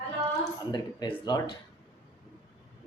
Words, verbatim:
అందరికీ praise lord.